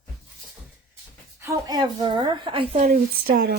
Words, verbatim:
However, I thought I would start off